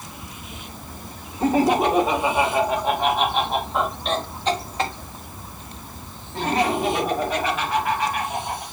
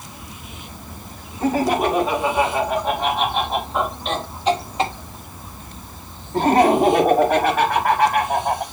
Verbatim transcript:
(no speech)